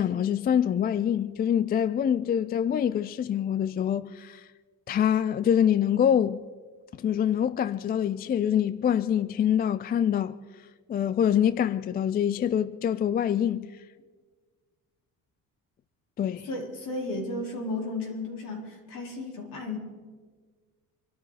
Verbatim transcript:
想到是算一种外应，就是你在问就是在问一个事情或的时候，他就是你能够怎么说，能够感知到的一切，就是你不管是你听到、看到，呃，或者是你感觉到的这一切，都叫做外应。对。所以所以也就是说，某种程度上，它是一种暗语。